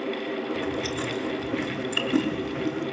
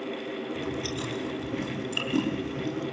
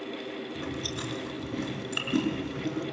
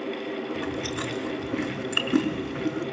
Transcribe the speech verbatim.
(no speech)